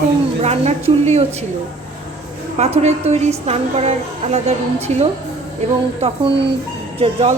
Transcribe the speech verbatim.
রান্নার চুল্লিও ছিল, পাথরের তৈরি, স্নান করার আলাদা রুম ছিল এবং তখন জল